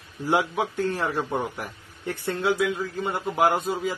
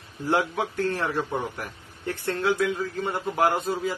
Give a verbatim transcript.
लगभग तीन हजार के ऊपर होता है। एक सिंगल ब्लेंडर की कीमत आपको बारह सौ रुपया